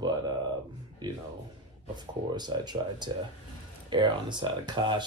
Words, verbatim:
But, um, you know, of course, I tried to err on the side of caution.